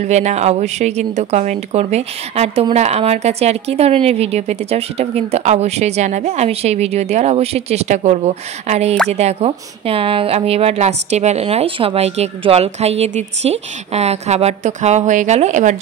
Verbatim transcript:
ভুলবে না, অবশ্যই কিন্তু কমেন্ট করবে। আর তোমরা আমার কাছে আর কি ধরনের ভিডিও পেতে চাও সেটাও কিন্তু অবশ্যই জানাবে, আমি সেই ভিডিও দেওয়ার অবশ্যই চেষ্টা করব। আর এই যে দেখো আমি এবার লাস্টে বেলায় সবাইকে জল খাইয়ে দিচ্ছি। খাবার তো খাওয়া হয়ে গেল, এবার